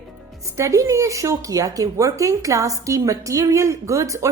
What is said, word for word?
study ने यह show किया कि वर्किंग क्लास की मटेरियल गुड्स और